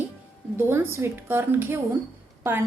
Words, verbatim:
दोन sweet corn घेऊन पाणी